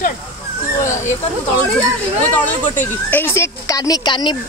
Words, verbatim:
ये तो तळु गोटे की ए से कानी कानी